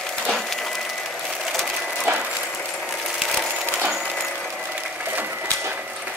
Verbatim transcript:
(no speech)